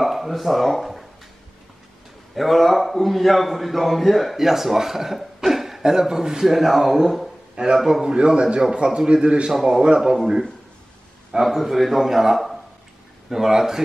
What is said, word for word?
Le salon. Et voilà où Mia a voulu dormir hier soir. Elle n'a pas voulu aller en haut. Elle n'a pas voulu. On a dit on prend tous les deux les chambres en haut. Elle n'a pas voulu. Elle a préféré dormir là. Mais voilà, très